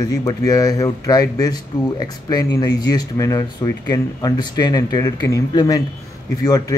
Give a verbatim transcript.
but we have tried best to explain in the easiest manner so it can understand and trader can implement if you are